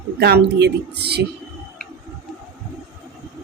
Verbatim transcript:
গাম দিয়ে দিচ্ছি।